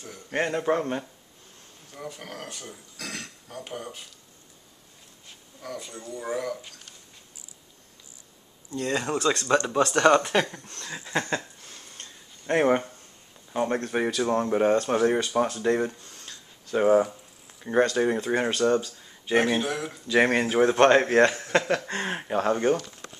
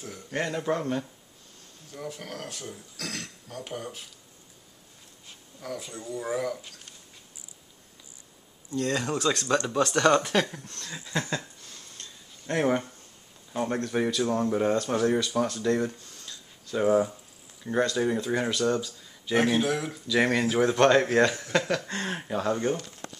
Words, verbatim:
Yeah, no problem, man. He's off in line, so my pipe's awfully wore out. Yeah, it looks like it's about to bust out there. Anyway, I won't make this video too long, but uh, that's my video response to David. So, uh, congrats, David, on your three hundred subs. Jamie, Thank you, David. Jamie, enjoy the pipe. Yeah. Y'all have a good one.